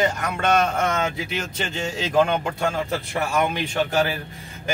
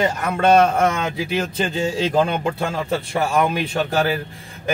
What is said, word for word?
আমরা যেটি হচ্ছে যে এই গণ অভ্যুত্থান অর্থাৎ আওয়ামী সরকারের